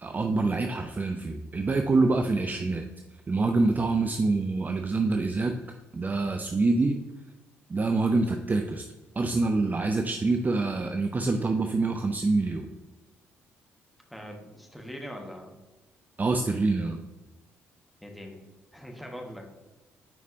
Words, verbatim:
اكبر لعيب حرفيا فيهم. الباقي كله بقى في العشرينات. المهاجم بتاعهم اسمه الكسندر ايزاك، ده سويدي، ده مهاجم فتاك. ارسنال عايزه تشتريه، نيوكاسل طالبه فيه مية وخمسين مليون. آه، استرليني ولا اه استرليني. اه يا ديني؟ انت بقول لك